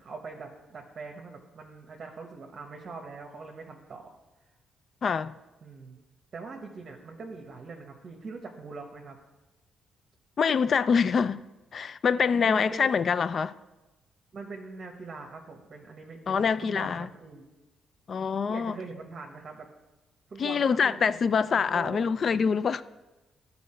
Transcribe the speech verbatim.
เอาไปดัดดัดแปลงให้แบบมันอาจารย์เขารู้สึกว่าอ่าไม่ชอบแล้วเขาก็เลยไม่ทำต่อค่ะอืมแต่ว่าจริงๆเนี่ยมันก็มีอีกหลายเรื่องนะครับพี่พี่รู้จักบูลล็อกไหมครับไม่รู้จักเลยค่ะมันเป็นแนวแอคชั่นเหมือนกันเหรอคะมันเป็นแนวกีฬาครับผมเป็นอนิเมะอ๋อแนวกีฬาอ๋อพี่อาจจะเคยเห็นมันผ่านๆนะครับแบบฟุตบพี่อลรู้จักแต่ซูบาสะอ่ะไม่รู้เคยดูหรือเปล่า